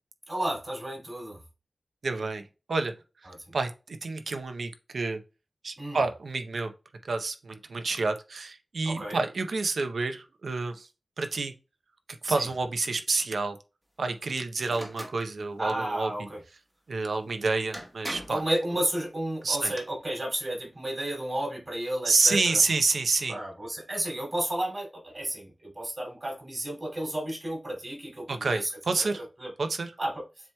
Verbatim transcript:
Olá, estás bem tudo? Ainda bem. Olha, Ótimo. pá, eu tinha aqui um amigo que, Hum, pá, um amigo meu, por acaso, muito, muito chegado, ok. e, pá, eu queria saber, eh, para ti, o que é que faz um Sim. hobby ser especial? Pá, e queria lhe dizer alguma coisa, ou algum Ah, ok. hobby, eh, alguma ideia, mas, Então, pá, uma, uma suge- um, não ou sei. seja, ok, já percebi, é tipo uma ideia de um hobby para ele, Sim, etcétera. sim, sim, sim. Pá, você, é assim, eu posso falar, mas é assim, eu posso dar um bocado como exemplo aqueles hobbies que eu pratico e que eu Ok, conheço, pode etcétera. ser, Por exemplo, pode ser. pá,